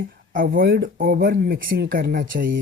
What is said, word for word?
Avoid over mixing करना चाहिए।